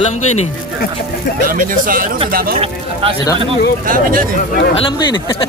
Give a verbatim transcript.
Alam ko yun eh. Dami niyan sa ano, sa Davao? Dami niyan eh. Alam ko yun eh.